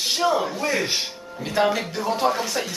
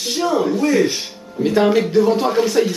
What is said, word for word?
Chien, wesh. Mais t'as un mec devant toi comme ça, il